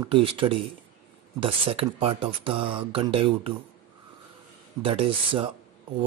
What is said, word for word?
to study the second part of the Gun Diode, that is uh,